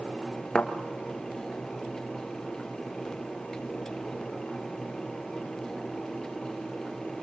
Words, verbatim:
(no speech)